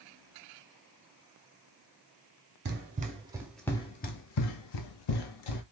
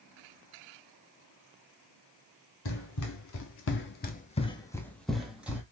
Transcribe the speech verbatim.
(no speech)